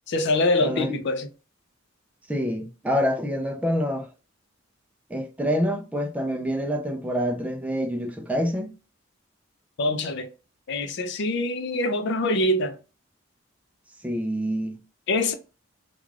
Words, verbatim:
Se sale de lo Ahora, típico, así. sí, ahora siguiendo con los estrenos, pues también viene la temporada tres de Jujutsu Kaisen. Cónchale. Ese sí es otra joyita. Sí, Es